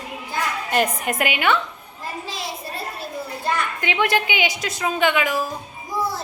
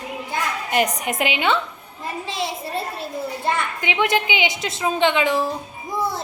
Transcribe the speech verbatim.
S ಹೆಸರೇನು? ನನ್ನ ಹೆಸರು ತ್ರಿಭುಜ. ತ್ರಿಭುಜಕ್ಕೆ ಎಷ್ಟು ಶೃಂಗಗಳು?